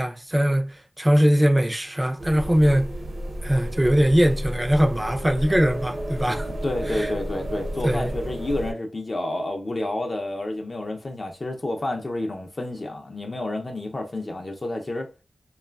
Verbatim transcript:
啊，在尝试一些美食啊，但是后面，嗯，就有点厌倦了，感觉很麻烦，一个人嘛，对吧？对对对对对，做饭对，确实一个人是比较呃无聊的，而且没有人分享。其实做饭就是一种分享，你没有人跟你一块儿分享，就做菜其实